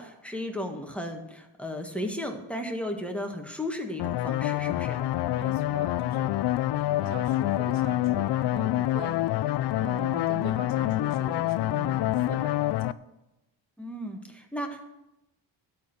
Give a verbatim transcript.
是一种很呃随性，但是又觉得很舒适的一种方式，是不是？没错，就是比较舒服的相处，不会呃跟对方相处的时候有什么不愉快。嗯，那